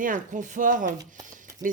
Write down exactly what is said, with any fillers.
un confort, mais